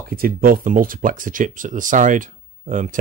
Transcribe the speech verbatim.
Pocketed both the multiplexer chips at the side, um,